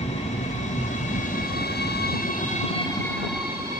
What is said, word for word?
(no speech)